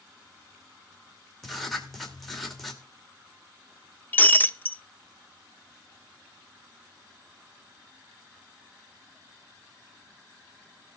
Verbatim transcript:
(no speech)